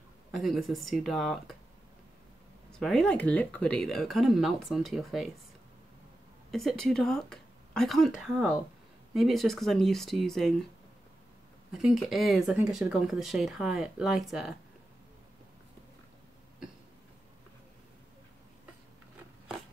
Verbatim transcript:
I think this is too dark. It's very like liquidy though, it kind of melts onto your face. Is it too dark? I can't tell. Maybe it's just because I'm used to using, I think it is, I think I should have gone for the shade high, lighter.